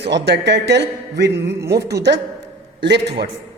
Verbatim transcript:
of the turtle will move to the leftwards.